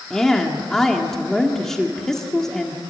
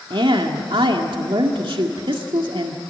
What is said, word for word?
and I am to learn to shoot pistols and